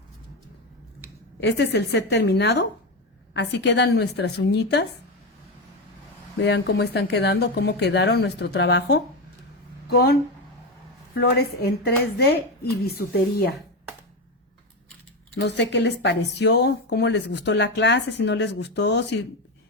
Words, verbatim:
Este es el set terminado. Así quedan nuestras uñitas. Vean cómo están quedando, cómo quedaron nuestro trabajo con flores en tres D y bisutería. No sé qué les pareció, cómo les gustó la clase, si no les gustó, si